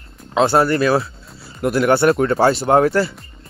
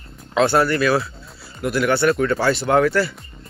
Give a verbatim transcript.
අවසානයේදී මේව නොදෙන කසල කුඩට පාවිච්චි ස්වභාවයට